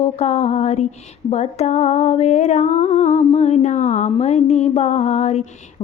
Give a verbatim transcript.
કારી બતાવે રામ નામની બારી.